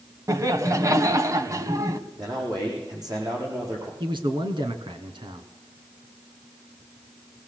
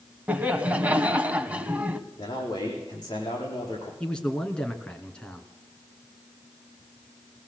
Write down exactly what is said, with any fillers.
Then I'll wait and send out another. He was the one Democrat in town.